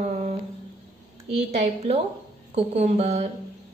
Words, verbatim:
ఈ టైప్లో కుకుంబర్